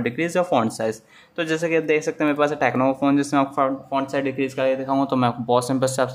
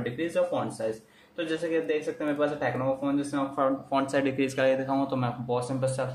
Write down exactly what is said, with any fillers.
Decrease your font size. तो जैसे कि आप देख सकते हैं मेरे पास टेक्नो फोन जिसमें आप फॉन्ट साइज डिक्रीज करके दिखाऊंगा, तो मैं बहुत सिंपल स्टेप्स